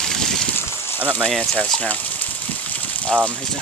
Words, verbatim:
I'm at my aunt's house now. Um, his,